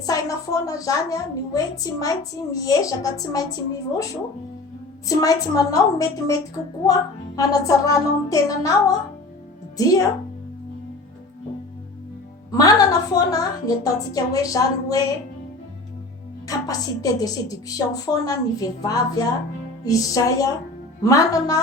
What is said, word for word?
Saina foana zany a ny hoe tsy maintsy miezaka, tsy maintsy miroso, tsy maintsy manao metimety kokoa hanatsaranao ny tenanao a, dia manana foana ny ataontsika hoe zany hoe capacité de séduction foana ny vehivavy a izay a manana